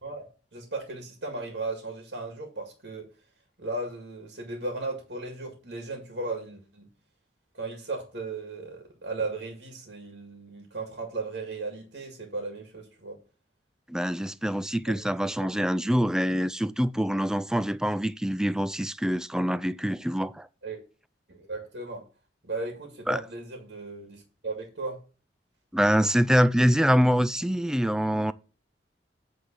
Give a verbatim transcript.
Ouais. J'espère que le système arrivera à changer ça un jour parce que là, euh, c'est des burn-out pour les jours, les jeunes, tu vois, ils- quand ils sortent euh, à la vraie vie, c'est- ils, ils confrontent la vraie réalité, c'est pas la même chose, tu vois. Ben, j'espère aussi que ça va changer un jour et surtout pour nos enfants, j'ai pas envie qu'ils vivent aussi ce que ce qu'on a vécu, tu vois. Eh, Exactement. Bah écoute, c'était un Ben, plaisir de discuter avec toi. ben, c'était un plaisir à moi aussi. On